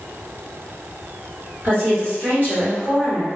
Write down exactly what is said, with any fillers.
'Cause he is a stranger and foreigner.